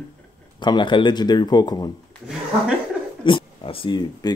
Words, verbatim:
Come like a legendary Pokemon. I see you, big.